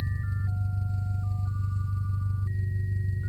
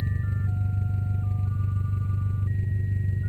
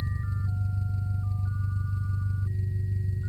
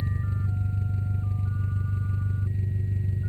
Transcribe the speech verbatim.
(no speech)